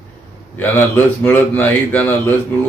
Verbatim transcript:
ज्यांना लस मिळत नाही त्यांना लस मिळवून